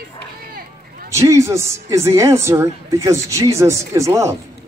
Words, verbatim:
Jesus is the answer because Jesus is love.